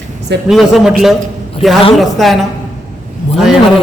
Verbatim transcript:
मी जसं म्हटलं की हा जो रस्ता आहे ना